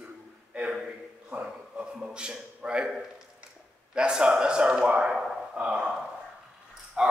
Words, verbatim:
through every plane of motion, right? That's our, that's our why. Um,